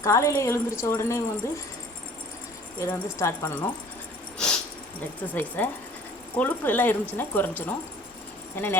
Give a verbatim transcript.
காலையில் எழுந்திரிச்ச உடனே வந்து இதை வந்து ஸ்டார்ட் பண்ணணும் இந்த எக்ஸசைஸை. கொழுப்பு எல்லாம் இருந்துச்சுன்னா குறைஞ்சிடும். ஏன்னா